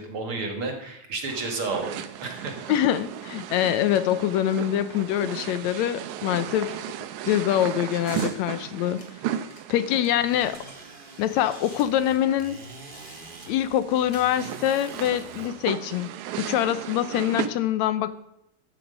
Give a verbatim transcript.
Onun yerine işte ceza aldım. e, evet, okul döneminde yapınca öyle şeyleri maalesef ceza oluyor genelde karşılığı. Peki yani mesela okul döneminin ilkokul, üniversite ve lise için üçü arasında senin açından bak